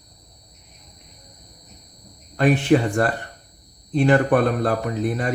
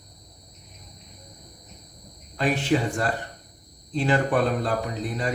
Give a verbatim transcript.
ऐंशी हजार इनर कॉलमला आपण लिहिणार